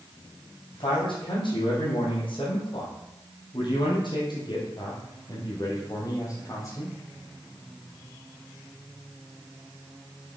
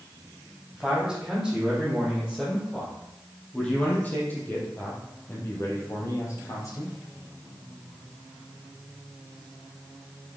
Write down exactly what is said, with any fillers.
If I were to come to you every morning at seven o'clock, would you undertake to get up and be ready for me?" asked Constance.